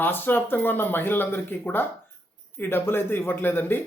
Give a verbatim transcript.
రాష్ట్ర వ్యాప్తంగా ఉన్న మహిళలందరికీ కూడా ఈ డబ్బులు అయితే ఇవ్వట్లేదండి.